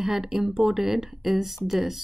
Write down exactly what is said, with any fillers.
I had imported is this.